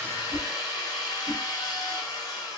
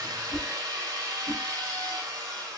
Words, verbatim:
(no speech)